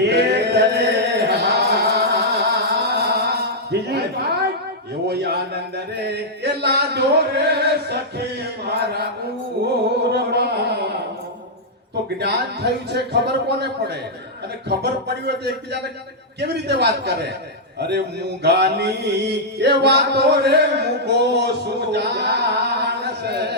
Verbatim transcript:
એવો આનંદ રે એલા ડોરે સખી મારા ઉરમાં તો જ્ઞાન થયું છે ખબર કોને પડે અને ખબર પડી હોય તો એકબીજાને કેવી રીતે વાત કરે અરે મૂંગાની એ વાતો રે મૂગો સુજાણ છે